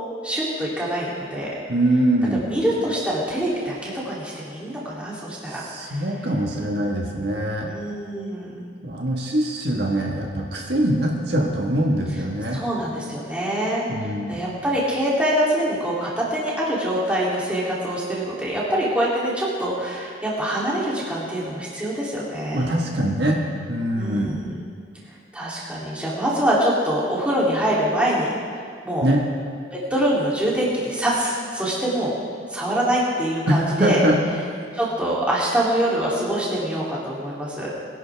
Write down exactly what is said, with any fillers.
シュッといかないので、うなんかん。見るとしたらテレビだけとかにしてもいいのかな、そしたら。そうかもしれないですね。うーん。あのシュッシュがね、やっぱ癖になっちゃうと思うんですよね。そうなんですよね。で、うん。やっぱり携帯が常にこう片手にある状態の生活をしてるので、やっぱりこうやってね、ちょっとやっぱ離れる時間っていうのも必要ですよま、ね。確かにね。ううん。ん。確かに。じゃあ、まずはちょっとお風呂に入る前に、もね。うベッドルームの充電器に挿す、そしてもう触らないっていう感じで、ちょっと明日の夜は過ごしてみようかと思います。